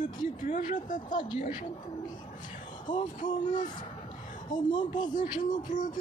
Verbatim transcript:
Depression and suggestion to me of homeless, of non-positional